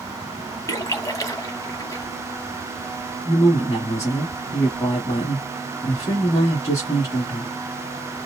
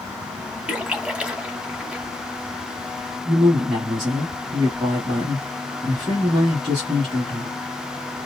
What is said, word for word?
The moment, mademoiselle, he replied lightly. I'm afraid you and I have just finished our talk.